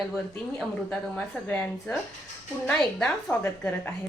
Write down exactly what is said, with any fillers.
वरती मी अमृता तुम्हा सगळ्यांचं पुन्हा एकदा स्वागत करत आहे।